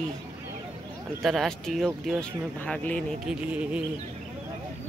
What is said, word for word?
अंतर्राष्ट्रीय योग दिवस में भाग लेने के लिए